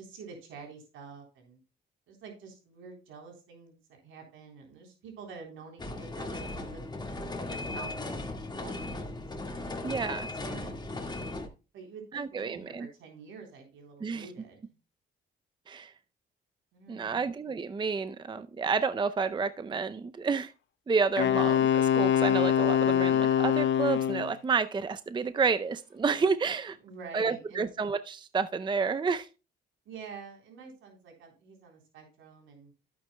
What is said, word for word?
just see the chatty stuff, and there's like just weird jealous things that happen, and there's people that have known each other that Yeah. But you would I think get what you living there for mean. ten years, I'd be a little jaded. I don't No, I know. get what you mean, um, yeah, I don't know if I'd recommend the other moms at school 'cause I know, like, a lot of them are in, like, other clubs, and they're like, "My kid has to be the greatest." Like I guess Right, there's and so much stuff in there. Yeah, and my son's, like, on he's on the spectrum, and